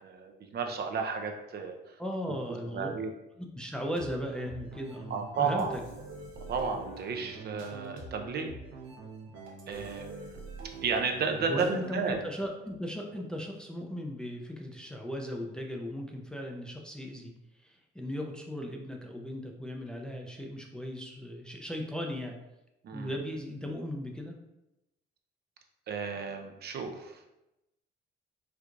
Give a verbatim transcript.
آآ بيمارسوا عليها حاجات آه، تنفُخ الموضوع دماغي. مش شعوذة بقى يعني وكده آه، آه طبعًا، فهمتك. طبعًا وتعيش في طَب ليه؟ آمم يعني ده ده هو ده أنت أنت بالذات. ش أنت ش أنت شخص مؤمن بفكرة الشعوذة والدجل، وممكن فعلًا إن شخص يأذي إنه ياخد صورة لابنك أو بنتك ويعمل عليها شيء مش كويس، شيء شيطاني يعني، إمم. وده بيأذي، أنت مؤمن بكده؟ آمم شوف